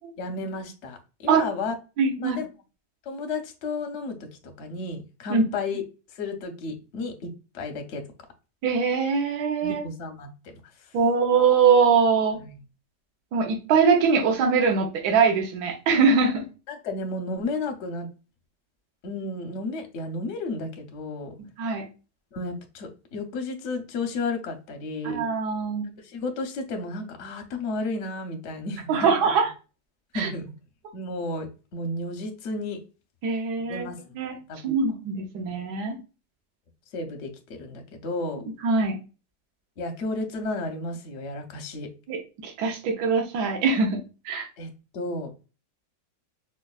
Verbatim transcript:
やめました。あ、は今は、まあいはい。でも、友達と飲む時とかに、乾うん。杯する時に一杯だけとかへに収え。まってます。おー。はい。でも一杯だけに収めるのって偉いですね。なんかね、もう飲めなくなっ、うん、飲め、いや、飲めるんだけど、はい。うんやっぱちょ、翌日調子悪かったあり、なんか仕事しててもなんか、あー、頭悪いな、みたいになって、ー。もう、もう如実にへえ、出ますね。多分、そうなんですね。セーブできてるんだけど、はい。いや、強烈なのありますよ、やらかし。え、聞かせてください。えっと、